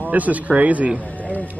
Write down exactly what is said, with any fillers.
This is crazy.